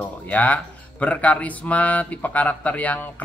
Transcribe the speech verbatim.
ya. Berkarisma, tipe karakter yang